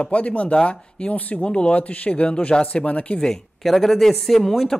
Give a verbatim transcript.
pode mandar e um segundo lote chegando já semana que vem. Quero agradecer muito a